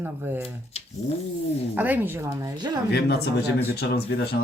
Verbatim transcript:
Nowy. Uuu. A daj mi zielony. Zielony. Wiem, na co będziemy wieczorem zbierać na